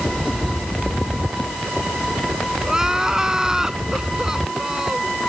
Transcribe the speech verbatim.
(no speech)